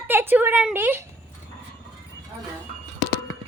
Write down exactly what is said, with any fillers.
చూడండి